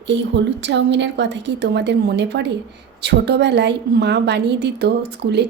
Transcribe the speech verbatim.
এই হলুদ চাউমিনের কথা কি তোমাদের মনে পড়ে? ছোটোবেলায় মা বানিয়ে দিত স্কুলের